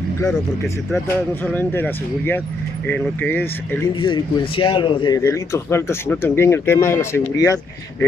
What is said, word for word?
Claro, porque se trata no solamente de la seguridad en lo que es el índice delincuencial o de delitos, faltas, sino también el tema de la seguridad eh,